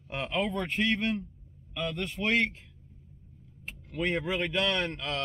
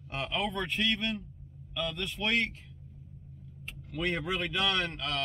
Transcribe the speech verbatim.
uh, overachieving uh, this week. We have really done uh,